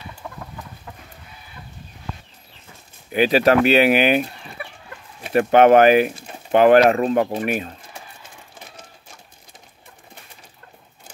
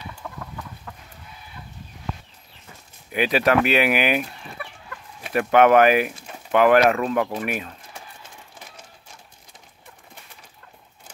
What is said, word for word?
Este también es, este pava es pava de la rumba con hijo.